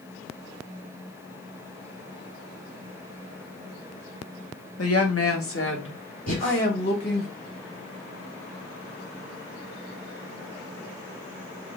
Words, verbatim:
The young man said, I am looking